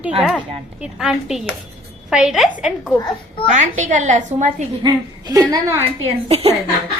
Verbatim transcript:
ಆಂಟಿಗೆ fried rice and gobi. ಆಂಟಿಗಲ್ಲ ಸುಮತಿಗೆ, ನನ್ನನ್ನು aunty ಅನ್ಸ್ತಾ ಇದ್ದಾರೆ.